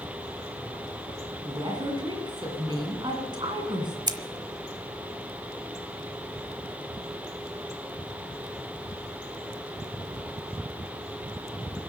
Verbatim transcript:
Definitely, certainly are tigers.